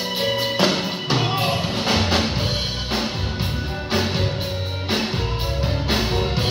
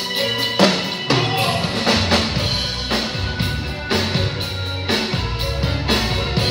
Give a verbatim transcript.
(no speech)